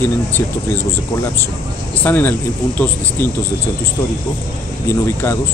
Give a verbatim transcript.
tienen ciertos riesgos de colapso. Están en, en puntos distintos del centro histórico, bien ubicados,